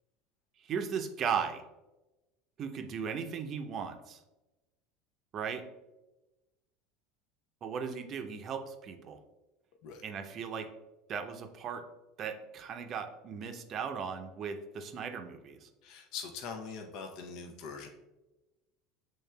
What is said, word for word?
Here's this guy who could do anything he wants, right? But what does he do? He helps people. Right. And I feel like that was a part that kind of got missed out on with the Snyder movies. So tell me about the new version.